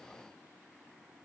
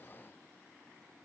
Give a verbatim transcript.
(no speech)